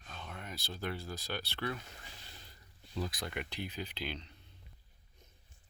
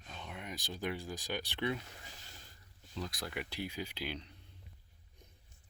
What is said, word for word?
Alright, so there's the set screw. Looks like a T fifteen.